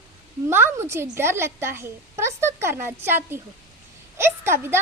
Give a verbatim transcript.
माँ मुझे डर लगता है प्रस्तुत करना चाहती हूँ। इस कविता